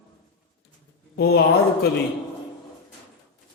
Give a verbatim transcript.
ਉਹ ਆਦਿ ਕਵੀ